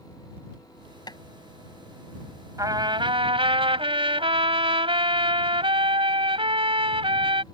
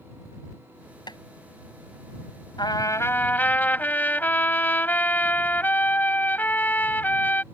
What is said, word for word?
(no speech)